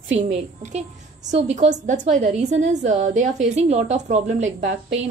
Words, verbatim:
female. Okay, so because that's why the reason is uh, they are facing lot of problem like back pain